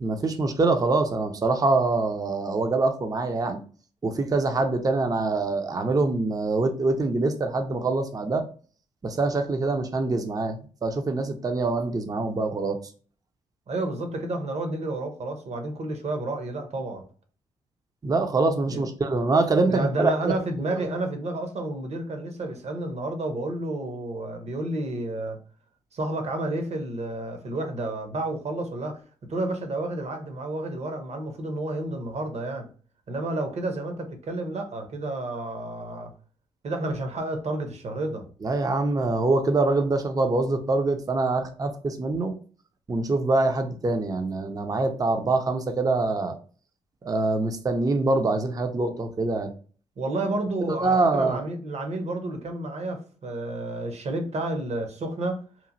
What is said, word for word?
مفيش مشكلة خلاص. أنا بصراحة هو جاب آخره معايا يعني، وفي كذا حد تاني أنا عاملهم ويت- ويتنج ليست لحد ما أخلص مع ده. بس أنا شكلي كده مش هنجز معاه، فأشوف الناس التانية وهنجز معاهم بقى خلاص. ايوه بالظبط كده، احنا نقعد نجري وراه خلاص، وبعدين كل شويه برايي؟ لا طبعا. لا خلاص مفيش مشكلة، أنا كلمتك يعني ده امبارح انا كده انا في في دماغي، الموضوع. انا في دماغي اصلا، والمدير كان لسه بيسالني النهارده وبقول له، بيقول لي آه، صاحبك عمل ايه في ال- في الوحده، باع وخلص ولا لا؟ قلت له يا باشا ده واخد العقد معاه واخد الورق معاه، المفروض ان هو يمضي النهارده يعني. انما لو كده زي ما انت بتتكلم، لا كده، كده احنا مش هنحقق التارجت الشهري ده. لا يا عم، هو كده الراجل ده شكله هيبوظ لي التارجت، فأنا هخ- هفكس منه ونشوف بقى أي حد تاني. يعني أنا معايا بتاع أربعة خمسة كده آه، مستنيين برضو عايزين حاجات لقطة وكده يعني. والله كده برضو على فكره، بقى. العميل العميل برضو اللي كان معايا في آه، الشاليه بتاع السخنه،